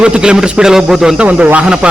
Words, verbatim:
ಐವತ್ತು ಕಿಲೋಮೀಟರ್ ಸ್ಪೀಡಲ್ಲಿ ಹೋಗ್ಬೋದು ಅಂತ ಒಂದು ವಾಹನ